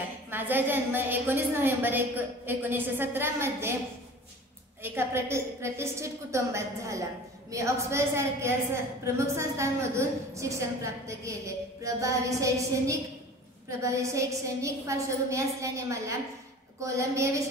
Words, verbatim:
माझा जन्म एकोणीस नोव्हेंबर एक एकोणीसशे सतरा मध्ये एका प्रति प्रतिष्ठित कुटुंबात झाला। मी ऑक्सफर्ड सारख्या प्रमुख संस्थांमधून शिक्षण प्राप्त केले। प्रभावी शैक्षणिक प्रभावी शैक्षणिक पार्श्वभूमी असल्याने मला कोलंबिया